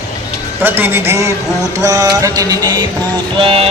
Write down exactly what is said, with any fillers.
प्रतिनिधि भूत्वा प्रतिनिधि भूत्वा